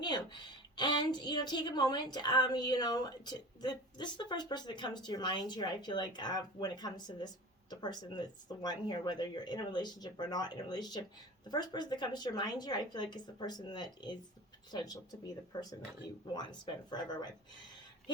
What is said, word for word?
new. And, you know, take a moment, um, you know, to, the, this is the first person that comes to your mind here, I feel like, uh, when it comes to this, the person that's the one here, whether you're in a relationship or not in a relationship, the first person that comes to your mind here, I feel like, is the person that is the potential to be the person that you want to spend forever with.